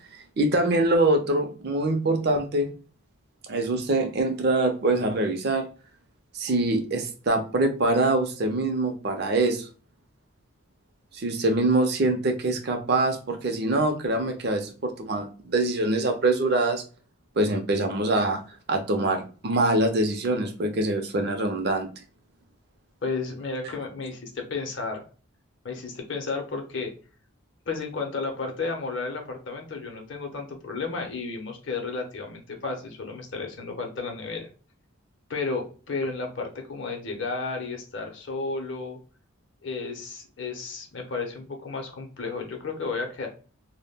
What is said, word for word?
Y también lo otro, muy importante, es usted entrar pues a revisar si está preparado usted mismo para eso, si usted mismo siente que es capaz, porque si no, créame que a veces por tomar decisiones apresuradas, pues empezamos a, a tomar malas decisiones, puede que se suene redundante. Pues mira que me, me hiciste pensar, me hiciste pensar porque, pues en cuanto a la parte de amolar el apartamento, yo no tengo tanto problema y vimos que es relativamente fácil, solo me estaría haciendo falta la nevera. Pero, pero en la parte como de llegar y estar solo, es, es, me parece un poco más complejo. Yo creo que voy a quedar.